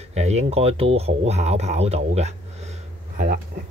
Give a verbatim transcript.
誒應該都好考跑到嘅，係啦。